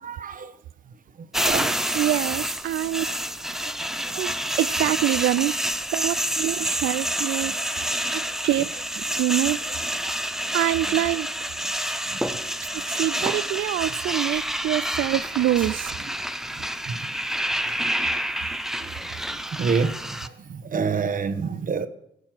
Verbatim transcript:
Yes, and exactly running sports help you stay fit, you know, and like frequently also make yourself lose. Okay. And uh,